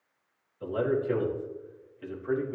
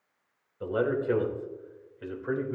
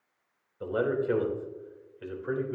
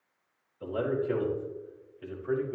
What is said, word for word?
The letter killeth is a pretty